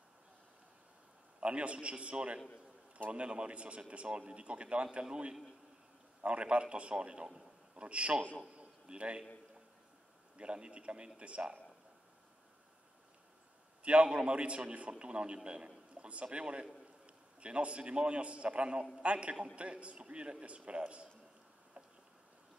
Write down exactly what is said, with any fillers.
Al mio successore, colonnello Maurizio Settesoldi, dico che davanti a lui ha un reparto solido, roccioso, direi graniticamente sardo. Ti auguro, Maurizio, ogni fortuna, ogni bene, consapevole che i nostri demonios sapranno anche con te stupire e superarsi.